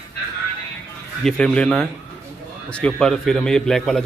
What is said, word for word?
ये फ्रेम लेना है, उसके ऊपर फिर हमें ये ब्लैक वाला